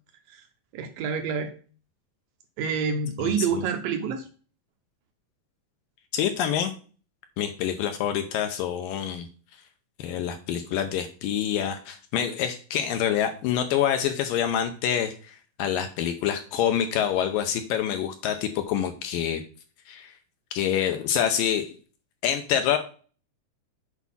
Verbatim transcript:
Es clave, clave. Eh, ¿Hoy Sí, te gusta sí. ver películas? Sí, también. Mis películas favoritas son eh, las películas de espía. Me- es que en realidad no te voy a decir que soy amante a las películas cómicas o algo así, pero me gusta tipo como que, que, o sea, si en terror